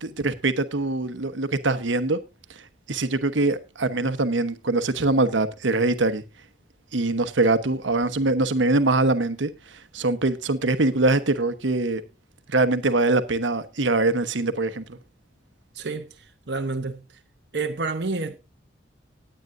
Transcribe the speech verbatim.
te, te respeta tu, lo, lo que estás viendo. Y sí, yo creo que al menos también cuando se echa la maldad, Hereditary y Nosferatu, ahora no se me, no se me viene más a la mente, son, pe- son tres películas de terror que realmente vale la pena ir a ver en el cine, por ejemplo. Sí, realmente. Eh, para mí, eh,